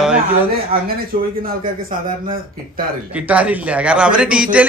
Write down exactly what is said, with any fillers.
അങ്ങനെ ചോദിക്കുന്ന ആൾക്കാർക്ക് സാധാരണ കിട്ടാറില്ല കിട്ടാറില്ല കാരണം അവര് ഡീറ്റെയിൽ